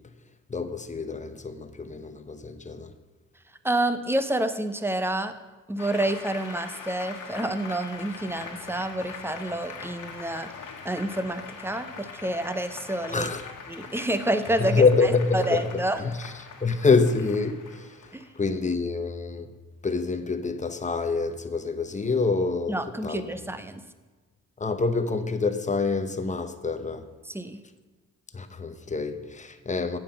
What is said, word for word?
Dopo si vedrà, insomma, più o meno una cosa del genere. Um, io sarò sincera, vorrei fare un master, però non in finanza, vorrei farlo in eh, informatica, perché adesso l'A I è qualcosa che sta esplodendo. Sì, quindi mm, per esempio data science, cose così o No, computer tutt'altro? science. Ah, proprio computer science master. Sì. Ok, eh, ma